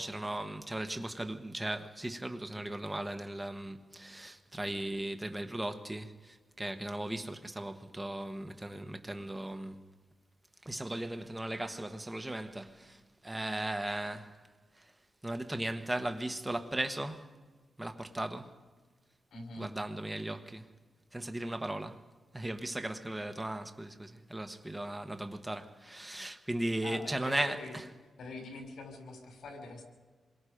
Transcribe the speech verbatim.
c'era del cibo scaduto, cioè sì, scaduto se non ricordo male, nel, tra, i, tra i vari prodotti che, che non avevo visto perché stavo appunto mettendo, mettendo mi stavo togliendo e mettendo nelle casse abbastanza velocemente. Eh, non ha detto niente, l'ha visto, l'ha preso, me l'ha portato, mm-hmm. guardandomi negli occhi, senza dire una parola. E io ho visto che era scaduto e ho detto, ah scusi, scusi, e allora subito è andato a buttare. Quindi, ah, cioè non è... L'avevi dimenticato sullo scaffale della